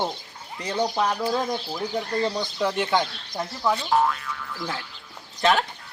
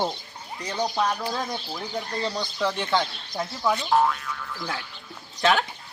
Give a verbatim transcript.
પેલો પાડો રે ને ઘોડી કરતો એ મસ્ત દેખાશે. ચાલશે પાડો? ના ચાલે